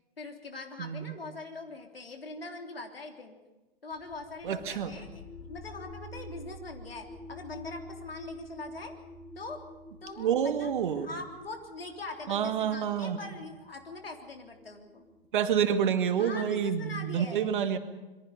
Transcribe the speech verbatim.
फिर उसके बाद वहाँ पे ना बहुत हम्म। सारे लोग रहते हैं, ये वृंदावन की बात है आई थिंक। तो वहाँ पे बहुत सारे लोग अच्छा। रहते हैं, मतलब वहाँ पे पता है बिजनेस बन गया है, अगर बंदर आपका सामान लेके चला जाए तो तुम मतलब ओ। आप वो लेके आते हैं हाँ बंदर से हाँ मांग के, हाँ। पर तुम्हें पैसे देने पड़ते हैं उनको। पैसे देने पड़ेंगे, ओ हाँ भाई। बिजनेस बना दिया धंधा ही है। बना लिया।